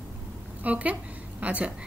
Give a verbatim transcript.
Okay. अच्छा,